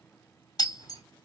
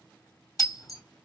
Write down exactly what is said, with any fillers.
(no speech)